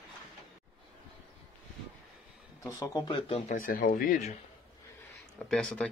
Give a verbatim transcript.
Então só completando para encerrar o vídeo, a peça está aqui.